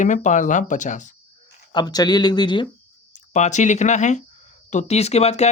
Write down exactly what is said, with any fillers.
में पाँच धाम पचास। अब चलिए लिख दीजिए, पाँच ही लिखना है तो तीस के बाद क्या